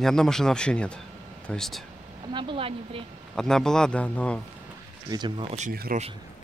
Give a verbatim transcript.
Ни одной машины вообще нет. То есть... Одна была, не ври. Одна была, да, но, видимо, очень нехорошая.